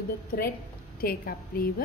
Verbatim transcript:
The thread, take up lever,